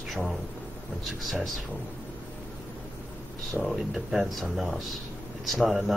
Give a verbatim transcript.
strong and successful. So it depends on us. It's not enough